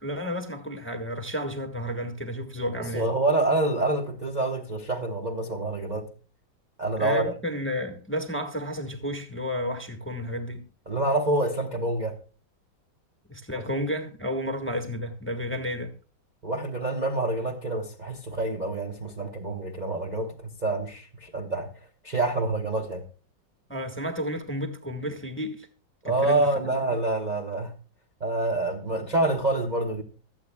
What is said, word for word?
لا انا بسمع كل حاجه، رشح لي شويه مهرجانات كده، شوف ذوقك عامل بص، هو ايه. هو انا انا انا اللي كنت لسه عاوزك ترشح لي، أنا والله بسمع مهرجانات. انا لو آه انا ممكن، آه، بسمع اكتر حسن شاكوش اللي هو وحش يكون والحاجات دي. اللي انا اعرفه هو اسلام كابونجا. اسلام كونجا اول مره اسمع الاسم ده، ده بيغني ايه ده؟ واحد بيغني بيعمل مهرجانات كده بس بحسه خايب قوي يعني، اسمه اسلام كابونجا كده، مهرجانات تحسها مش مش قد، مش هي احلى مهرجانات يعني. اه سمعت اغنيه قنبله قنبله الجيل، كانت ترند اه، فتره لا كده. لا لا لا، آه ما اتشهرت خالص برضو دي.